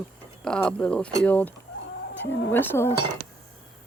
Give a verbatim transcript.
Bob Littlefield, tin whistles.